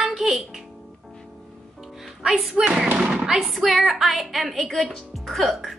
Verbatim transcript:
pancake. I swear, I swear I am a good cook.